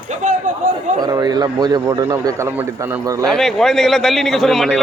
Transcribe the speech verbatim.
பரவாயில்ல பூஜை போட்டுன்னு அப்படியே கிளம்பிட்டு தான் நண்பர்களே. குழந்தைங்களாம் தள்ளி நிக்க சொல்ல மாட்டேன்.